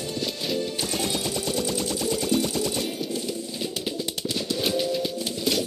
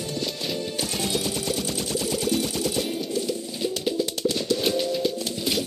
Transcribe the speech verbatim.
(no speech)